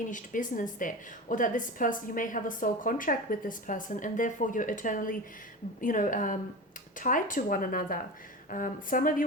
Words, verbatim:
finished business there, or that this person, you may have a soul contract with this person, and therefore you're eternally, you know, um, tied to one another. Um, some of you